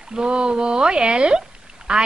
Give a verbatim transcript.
O O L